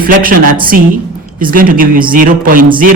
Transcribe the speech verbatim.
deflection at C is going to give you zero point zero